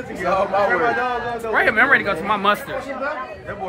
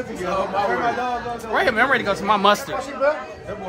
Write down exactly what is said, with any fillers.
Yo, my word. Wait a minute, I'm ready to go to my mustard.